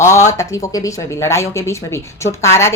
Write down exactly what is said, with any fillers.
और तकलीफों के बीच में भी, लड़ाइयों के बीच में भी छुटकारा